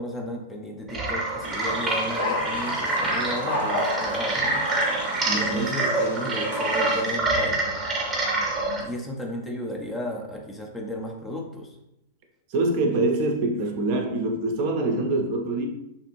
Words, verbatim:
Sana pendiente de TikTok, así ya llegaron y eso también te ayudaría a quizás vender más productos. ¿Sabes qué me parece espectacular? Y lo que te estaba analizando el otro día,